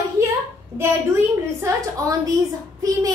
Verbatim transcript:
Here they are doing research on these female